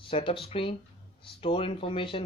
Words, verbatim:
setup screen, store information